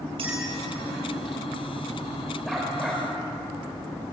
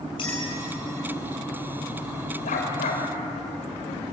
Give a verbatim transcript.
(no speech)